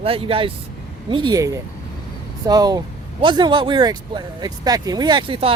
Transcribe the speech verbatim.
let you guys mediate it. So wasn't what we were expe- expecting. We actually thought